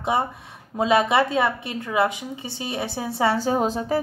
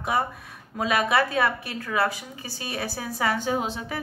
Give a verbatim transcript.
का मुलाकात या आपकी इंट्रोडक्शन किसी ऐसे इंसान से हो सकता है